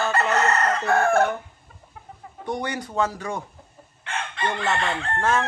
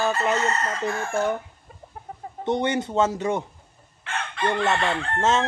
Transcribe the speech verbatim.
Uh, client natin ito, two wins, one draw yung laban ng